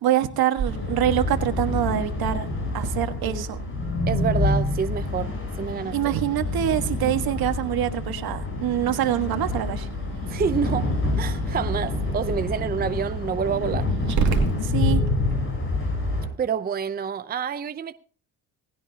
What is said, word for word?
Voy a estar re loca tratando de evitar hacer eso. Es verdad, sí es mejor. Sí me ganaste. Imagínate si te dicen que vas a morir atropellada. No salgo nunca más a la calle. Sí, no, jamás. O si me dicen en un avión, no vuelvo a volar. Sí. Pero bueno, ay, oye, me